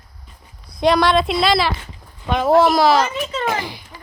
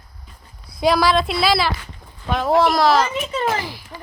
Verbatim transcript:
છે મારાથી નાના પણ ઓમ